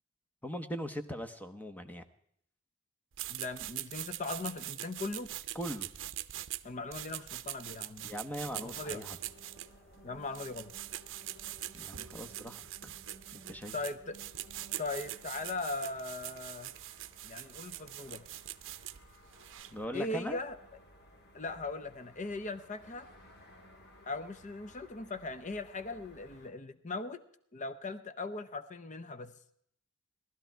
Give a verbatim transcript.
هما ميتين وستة بس عموما يعني. ده ميتين وستة عظمه في الانسان كله؟ كله. المعلومه دي انا مش مقتنع بيها يا عم. يا عم هي معلومه صحيحه. يا عم المعلومه دي غلط. يا عم خلاص براحتك انت شايف. طيب طيب تعالى يعني نقول الفزوره. بقول لك إيه انا هي... لا هقول لك انا ايه هي الفاكهه، او مش مش لازم تكون فاكهه، يعني ايه هي الحاجه اللي, اللي تموت لو كلت اول حرفين منها بس؟